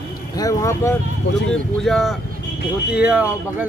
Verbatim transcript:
है वहाँ पर जो कि पूजा होती है और बगल